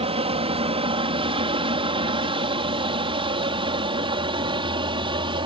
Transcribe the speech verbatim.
(no speech)